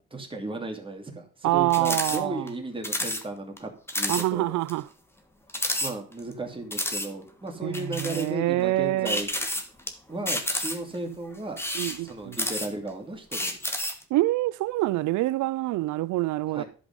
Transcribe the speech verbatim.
としか言わないじゃないですか。それがどういう意味でのセンターなのかっていうことまあ難しいんですけど、まあ、そういう流れで今現在は主要政党がそのリベラル側の人で、うん、そうなんだ、リベラル側なんだ。なるほどなるほど、はい。